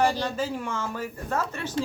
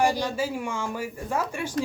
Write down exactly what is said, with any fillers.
На День мами. Завтрашній